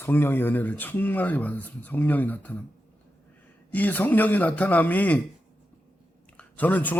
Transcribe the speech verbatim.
성령의 은혜를 충만하게 받았습니다. 성령이 나타남. 이 성령의 나타남이 저는 중